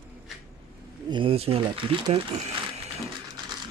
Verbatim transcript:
Y nos enseña la tirita.